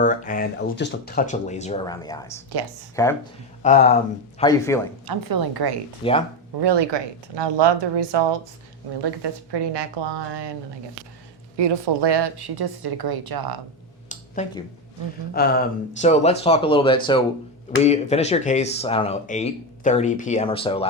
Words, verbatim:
and a, just a touch of laser around the eyes. Yes. Okay. Um, how are you feeling? I'm feeling great. Yeah? Really great. And I love the results. I mean, look at this pretty neckline, and I get beautiful lips. You just did a great job. Thank you. Mm-hmm. um, so let's talk a little bit. So we finished your case, I don't know, eight thirty p m or so last